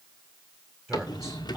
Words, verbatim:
charts